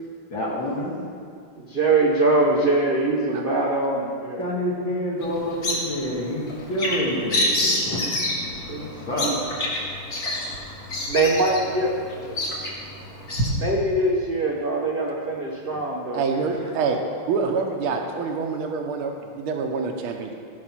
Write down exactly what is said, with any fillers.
That one? Jerry Jones, yeah, he's a bad on. Got his hands all up in there. He's killing it. They might get. Maybe this year, though, they gotta finish strong. Though. Hey, hey, whoever, yeah, twenty-one never won a, never won a championship.